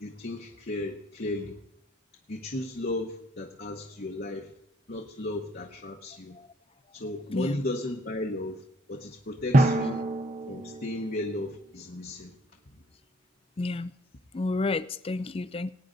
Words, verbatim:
you think clear clearly. You choose love that adds to your life, not love that traps you. So Yeah. money doesn't buy love, but it protects you from staying where love is missing. Yeah. All right. Thank you. Thank